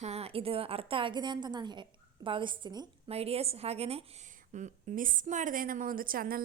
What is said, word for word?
ಇದು ಅರ್ಥ ಆಗಿದೆ ಅಂತ ನಾನು ಹೇ ಭಾವಿಸ್ತೀನಿ. ಮೈ ಡಿಯರ್ಸ್, ಹಾಗೆಯೇ ಮಿಸ್ ಮಾಡದೆ ನಮ್ಮ ಒಂದು ಚಾನಲ್